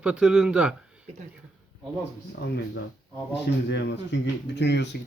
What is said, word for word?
Patırında. Bir dakika. Almaz mısın? Almayız abi. abi İşimize yaramaz. Çünkü bütün üyesi